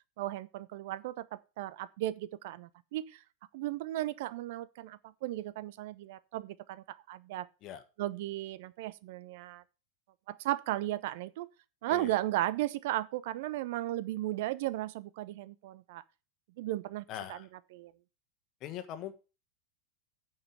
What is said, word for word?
bawa handphone keluar tuh tetap ter-update gitu, Kak. Nah, tapi aku belum pernah nih, Kak, menautkan apa pun gitu kan, misalnya di laptop gitu kan, Kak, ada Iya. login apa ya sebenarnya, WhatsApp kali ya, Kak. Nah, itu malah nggak Oke. nggak ada sih, Kak, aku karena memang lebih mudah aja merasa buka di handphone, Kak. Jadi belum pernah sih, Kak, Nah, nerapin. kayaknya kamu